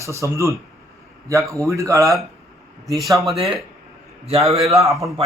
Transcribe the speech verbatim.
असं समजून या कोविड काळात देशामध्ये ज्या वेळेला आपण